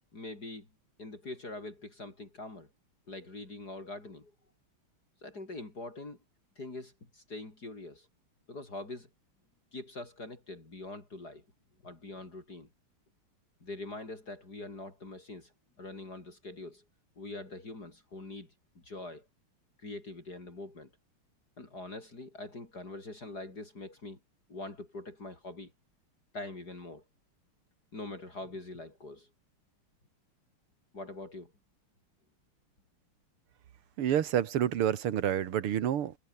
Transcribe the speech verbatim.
Maybe in the future I will pick something calmer, like reading or gardening. So I think the important thing is staying curious because hobbies keeps us connected beyond to life or beyond routine. They remind us that we are not the machines running on the schedules. We are the humans who need joy, creativity, and the movement. And honestly, I think conversation like this makes me want to protect my hobby time even more, no matter how busy life goes. What about you? Yes, absolutely, you are saying right. But you know,